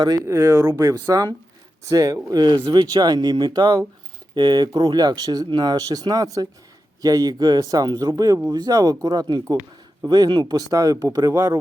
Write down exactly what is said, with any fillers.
робив сам. Це е, звичайний метал, е, кругляк на шістнадцять. Я їх сам зробив, взяв акуратненько, вигнув, поставив, поприварив.